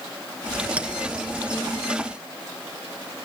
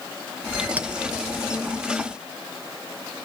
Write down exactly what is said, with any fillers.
(no speech)